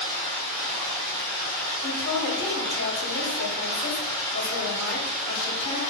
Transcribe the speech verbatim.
Control additional Chelsea Mister Francis was the remark as she turned